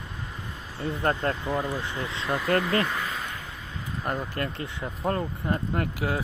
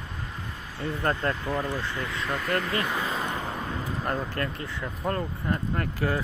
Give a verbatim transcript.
üzletek, orvos és stb. Azok ilyen kisebb faluk, hát meg